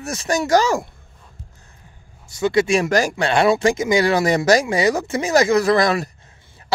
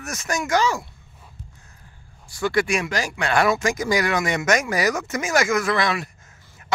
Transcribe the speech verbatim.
this thing go? Let's look at the embankment. I don't think it made it on the embankment. It looked to me like it was around